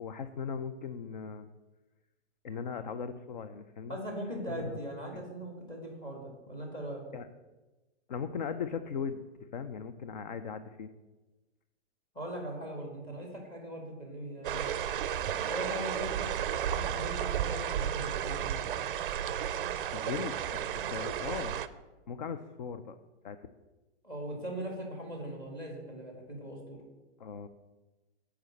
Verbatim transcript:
وحاسس ان انا ممكن آه، ان انا اتعود عليه بسرعه يعني، فاهمني؟ قصدك ممكن ان انا تأدي، يعني عندك انت ممكن تأدي في الحوار ده ولا انت؟ يعني انا ممكن اقدم بشكل ودي، فاهم يعني؟ ممكن عادي اعدي فيه. اقول لك على حاجه برضه، انت ناقصك حاجه برضه كلمني يعني. هو فعلا الجيش محتاج محتاج محتاج محتاج محتاج الجيش بس اه ممكن اعمل الصور بقى بتاعت. اه، وتسمي نفسك محمد رمضان، لازم خلي بالك انت اسطوره. اه